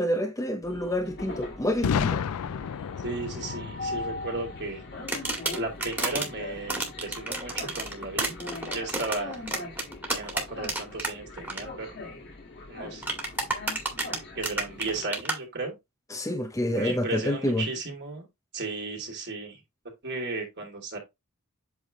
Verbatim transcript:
terrestre de un lugar distinto, muy distinto. Sí, sí, sí, sí, recuerdo que la primera me impresionó mucho cuando la vi. Yo estaba, ya no me acuerdo de cuántos años tenía, pero unos, que serán diez años, yo creo. Sí, porque Me es bastante impresionó antiguo. muchísimo. Sí, sí, sí. Creo que cuando salió